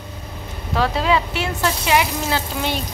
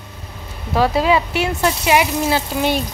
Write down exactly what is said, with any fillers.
दे देवे तीन से चार मिनट में